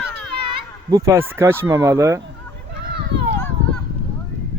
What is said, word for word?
Bu pas kaçmamalı.